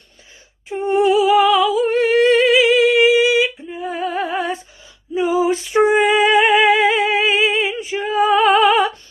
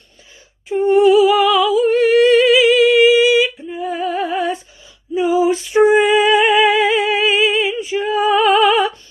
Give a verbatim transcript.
To our weakness, no stranger